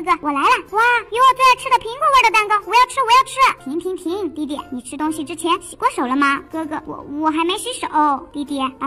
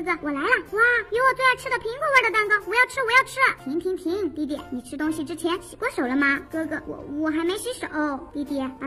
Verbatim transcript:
我来了！哇，有我最爱吃的苹果味的蛋糕，我要吃，我要吃！停停停，弟弟，你吃东西之前洗过手了吗？哥哥，我我还没洗手。弟弟。